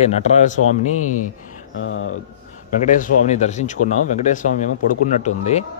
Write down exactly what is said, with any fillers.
నటరాజ స్వామిని వెంకటేశ్వర స్వామిని దర్శించుకున్నాం. వెంకటేశ్వర స్వామి ఏమో పడుకున్నట్టుంది.